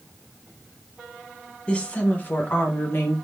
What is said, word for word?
This semaphore arm remained